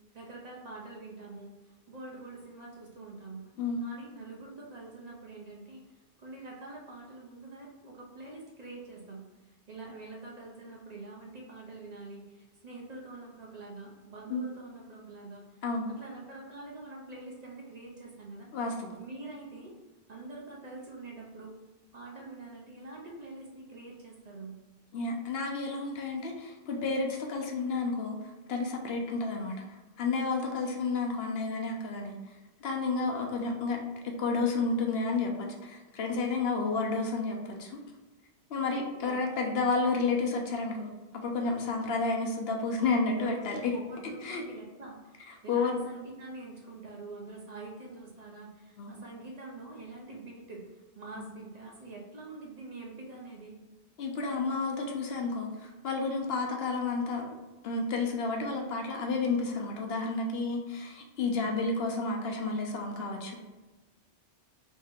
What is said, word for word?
రకరకాల పాటలు వింటాము, బోల్డ్ బోల్డ్ సినిమాలు చూస్తూ ఉంటాము. కానీ నలుగురితో కలిసి ఉన్నప్పుడు ఏంటంటే కొన్ని రకాల పాటలు ముందుగానే ఒక ప్లేలిస్ట్ క్రియేట్ చేస్తాం. ఇలా వీళ్ళతో కలిసి ఉన్నప్పుడు ఇలాంటి పాటలు వినాలి, స్నేహితులతో ఉన్నప్పుడు ఒకలాగా, బంధువులతో ఉన్నప్పుడు ఒకలాగా, అట్లా రకరకాలుగా మనం ప్లేలిస్ట్ అనేది క్రియేట్ చేస్తాం కదా. మీరైతే అందరితో కలిసి ఉండేటప్పుడు పాటలు వినాలంటే ఎలాంటి ప్లేలిస్ట్ని క్రియేట్ చేస్తారు? నావి ఎలా ఉంటాయంటే, ఇప్పుడు పేరెంట్స్తో కలిసి విన్నా అనుకో దానికి సపరేట్ ఉంటుంది అనమాట. అన్నయ్య వాళ్ళతో కలిసి విన్నా అనుకో, అన్నయ్య కానీ అక్క కానీ, దాన్ని ఇంకా కొంచెం ఇంకా ఎక్కువ డోస్ ఉంటుంది అని చెప్పచ్చు. ఫ్రెండ్స్ అయితే ఇంకా ఓవర్ డోస్ అని చెప్పచ్చు. మరి ఎవరైనా పెద్దవాళ్ళు రిలేటివ్స్ వచ్చారనుకో, అప్పుడు కొంచెం సాంప్రదాయాన్ని శుద్ధ పూసినాయి అన్నట్టు పెట్టాలి. సంగీతాన్ని ఎంచుకుంటారు, అందులో సాహిత్యం చూస్తారా, ఆ సంగీతంలో ఎలాంటి బిట్, మాస్ బిట్, అసలు ఎట్లా ఉండిద్ది మీ ఎంపిక అనేది? ఇప్పుడు అమ్మ వాళ్ళతో చూసా అనుకో, వాళ్ళు కొంచెం పాతకాలం అంతా తెలుసు కాబట్టి వాళ్ళ పాటలు అవే వినిపిస్తాయి అనమాట. ఉదాహరణకి ఈ జాబిల్లి కోసం ఆకాశం అల్లే సాంగ్ కావచ్చు.